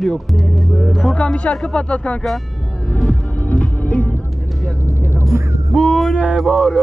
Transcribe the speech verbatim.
Yok. Furkan bir şarkı patlat kanka. Bu ne var?